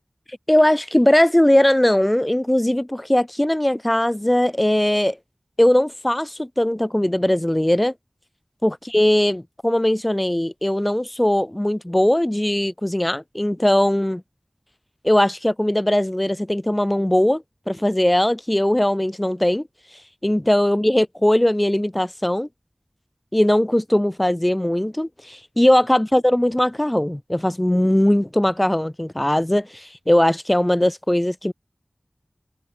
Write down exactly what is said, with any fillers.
Eu acho que brasileira não, inclusive porque aqui na minha casa é, eu não faço tanta comida brasileira, porque, como eu mencionei, eu não sou muito boa de cozinhar, então eu acho que a comida brasileira você tem que ter uma mão boa pra fazer ela, que eu realmente não tenho. Então eu me recolho à minha limitação e não costumo fazer muito. E eu acabo fazendo muito macarrão. Eu faço muito macarrão aqui em casa. Eu acho que é uma das coisas que